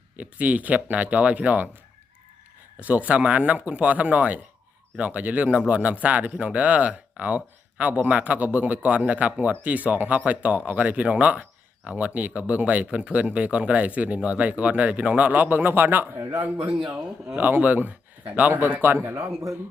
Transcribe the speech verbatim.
เอฟซีแคปหน้าจอไว้พี่น้องโศกสมานน้ำคุณพ่อทำน้อยพี่น้องก็จะเริ่มนำร้อนนำซ่าด้วยพี่น้องเด้อเอาเฮาบ่มากเข้ากับเบิ้งไปก่อนนะครับงวดที่สองเฮาค่อยตอกเอาก็ได้พี่น้องเนาะเอางวดนี้ก็เบิ้งไปเพลินๆไปก่อนก็ได้ซื้อนิดหน่อยไปก่อนได้พี่น้องเนาะลองเบิ้งเนาะพอเนาะลองเบิ้งเอาลองเบิ้งลองเบิ้งก่อนลองเบิ้ง